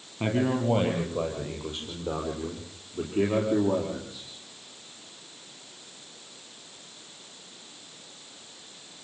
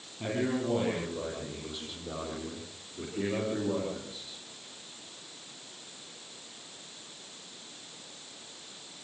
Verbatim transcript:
Everyone wanted to fight the English undoubtedly, but gave up their weapons.